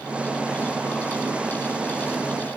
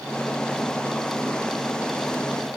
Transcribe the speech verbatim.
(no speech)